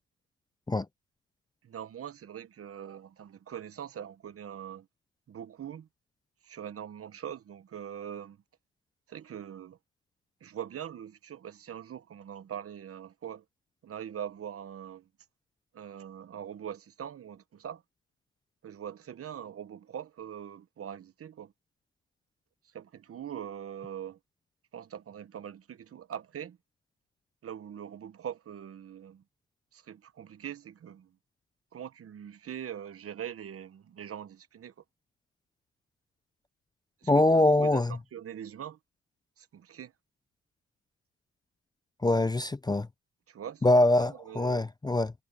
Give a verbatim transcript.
Ouais. Néanmoins, c'est vrai que en termes de connaissances, elle en connaît un- beaucoup sur énormément de choses. Donc, euh, c'est vrai que je vois bien le futur. Bah, si un jour, comme on en parlait la dernière fois, on arrive à avoir un, un, un robot assistant ou un truc comme ça, bah, je vois très bien un robot prof euh, pouvoir exister, quoi. Parce qu'après tout, euh, je pense que tu apprendrais pas mal de trucs et tout. Après, là où le robot prof euh, serait plus compliqué, c'est que comment tu lui fais euh, gérer les, les gens indisciplinés, quoi. Est-ce que tu as trouvé Oh, de ouais. sanctionner les humains? C'est compliqué, Ouais, je sais pas. tu vois, c'est Bah, vraiment. euh, ouais, ouais.